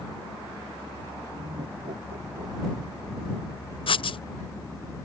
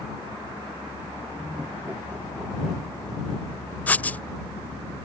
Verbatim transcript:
(no speech)